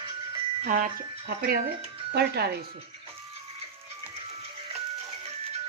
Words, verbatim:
આ આપણે હવે પલટાવીશું.